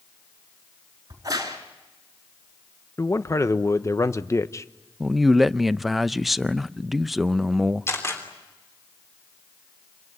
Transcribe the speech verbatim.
Through one part of the wood there runs a ditch. Won't you let me advise you, sir, not to do so no more?